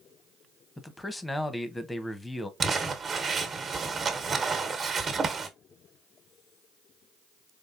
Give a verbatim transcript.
But the personality that they reveal